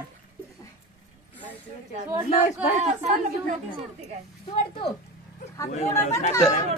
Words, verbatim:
सोड तू